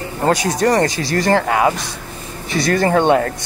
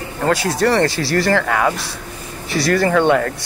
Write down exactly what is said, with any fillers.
And what she's doing is she's using her abs, she's using her legs,